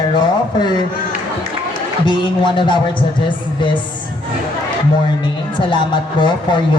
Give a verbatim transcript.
for being one of our judges this morning. Salamat po for your